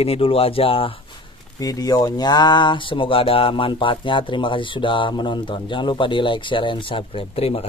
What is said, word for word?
Ini dulu aja videonya, semoga ada manfaatnya. Terima kasih sudah menonton. Jangan lupa di like, share, dan subscribe. Terima kasih.